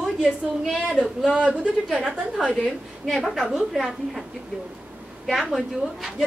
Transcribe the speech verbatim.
Chúa Giêsu nghe được lời của Đức Chúa Trời đã tính thời điểm Ngài bắt đầu bước ra thi hành chức vụ. Cảm ơn Chúa.